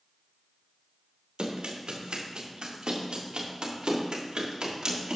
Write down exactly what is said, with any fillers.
(no speech)